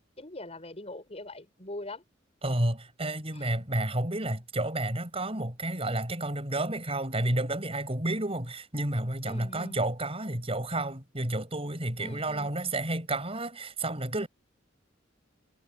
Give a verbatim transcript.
chín giờ là về đi ngủ, kiểu vậy, vui lắm. Ờ, ê, nhưng mà bà không biết là chỗ bà đó có một cái gọi là cái con đom đóm hay không? Tại vì đom đóm thì ai cũng biết đúng không? Nhưng mà quan trọng là có Ừm, chỗ có thì chỗ không. Như chỗ tôi thì kiểu lâu lâu ừm. nó sẽ hay có, xong rồi cứ